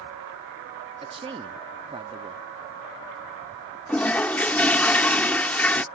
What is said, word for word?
"A chain!" cried the Wolf.